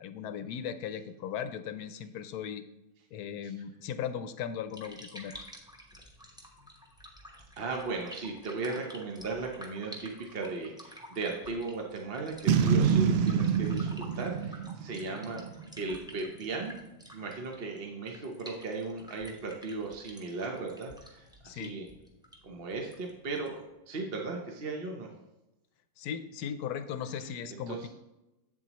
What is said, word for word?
alguna bebida que haya que probar. Yo también siempre soy, eh, siempre ando buscando algo nuevo que comer. Ah, bueno, sí, te voy a recomendar la comida típica de, de Antigua Guatemala, que tú tienes que disfrutar. Se llama el pepián. Imagino que en México creo que hay un, hay un platillo similar, ¿verdad? Así sí. Como este, pero sí, ¿verdad? Que sí hay uno. Sí, sí, correcto. No sé si es Entonces, como...